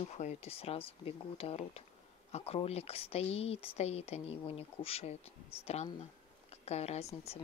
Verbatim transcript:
нюхают и сразу бегут, орут. А кролик стоит, стоит, они его не кушают. Странно, какая разница.